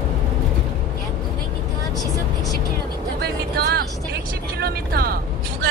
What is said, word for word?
약 구백 미터 앞 시속 백십 킬로미터. 구백 미터 앞 백십 킬로미터.